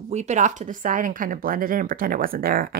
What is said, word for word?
sweep it off to the side and kind of blend it in and pretend it wasn't there. I